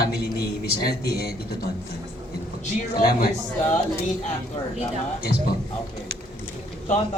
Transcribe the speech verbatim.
family ni Miss L T eh, Tito Tonton. Salamat. Is the lead actor, yes po. Okay.